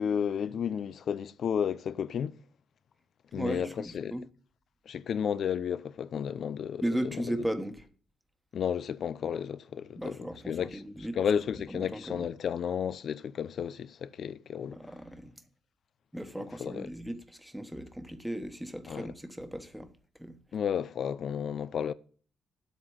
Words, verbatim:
que Edwin, lui, il serait dispo avec sa copine. Ouais, Mais je après, suis c'est. dispo. J'ai que demandé à lui, après, faut qu'on demande, euh, Les autres, tu demande à sais pas d'autres. donc. Non, je sais pas encore les autres, ouais, je Bah, va t'avoue. falloir Parce qu'on qu'il y en a qui. s'organise Parce qu'en fait, vite, le truc, c'est qu'il y en a qui longtemps sont quand en même. alternance, des trucs comme ça aussi, c'est ça qui est, qui est relou. Bah, oui. Mais il va falloir qu'on Faudrait. s'organise vite parce que sinon ça va être compliqué et si ça traîne, Ouais, on sait que ça va pas se faire. Donc, euh, ouais, faudra qu'on en parle